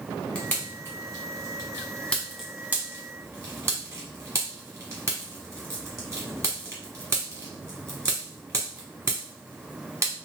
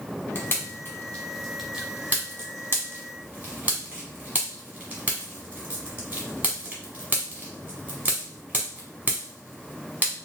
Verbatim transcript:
(no speech)